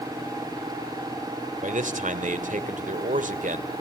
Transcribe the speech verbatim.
By this time they had taken to their oars again,